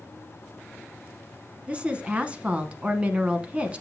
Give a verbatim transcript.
This is asphalt or mineral pitch.